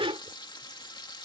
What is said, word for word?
(no speech)